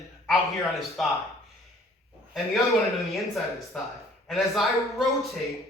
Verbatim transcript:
out here on his thigh. And the other one had been on the inside of his thigh. And as I rotate,